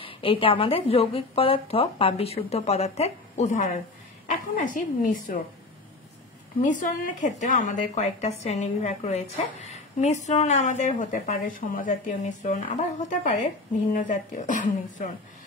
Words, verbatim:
এটা আমাদের যৌগিক পদার্থ বা বিশুদ্ধ পদার্থের উদাহরণ। এখন আসি মিশ্রণ। মিশ্রণের ক্ষেত্রে আমাদের কয়েকটা শ্রেণী বিভাগ রয়েছে। মিশ্রণ আমাদের হতে পারে সমজাতীয় মিশ্রণ, আবার হতে পারে ভিন্ন জাতীয় মিশ্রণ।